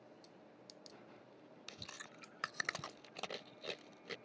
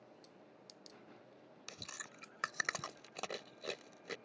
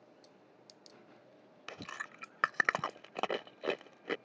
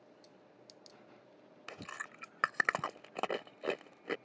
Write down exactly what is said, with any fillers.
(no speech)